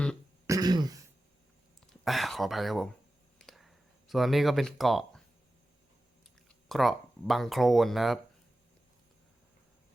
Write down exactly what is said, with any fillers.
อ่าขออภัยครับผมส่วนนี้ก็เป็นเกาะเกราะบังโคลนนะครับ